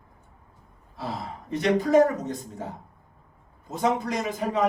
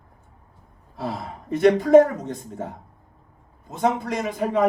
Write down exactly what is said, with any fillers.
아, 이제 플랜을 보겠습니다. 보상 플랜을 설명할